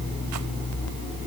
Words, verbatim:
(no speech)